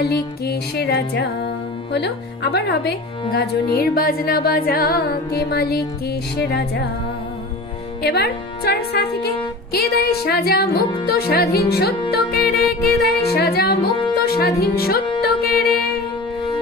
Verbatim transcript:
কে সে রাজা হলো, আবার হবে গাজনের বাজনা বাজা কে মালিক কে সে রাজা। এবার চর সা থেকে কে দেয় সাজা মুক্ত স্বাধীন সত্য কেড়ে, কে দেয় সাজা মুক্ত স্বাধীন সত্য কেড়ে।